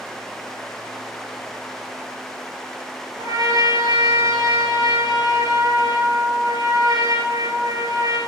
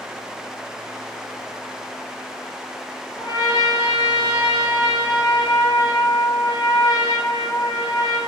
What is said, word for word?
(no speech)